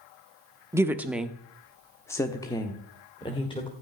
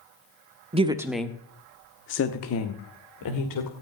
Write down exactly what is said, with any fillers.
"Give it to me," said the king, and he took